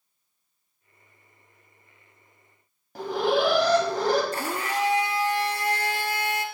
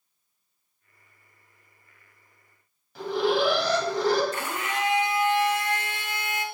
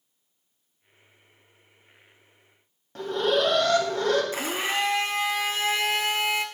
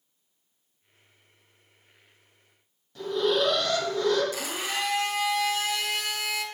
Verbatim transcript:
(no speech)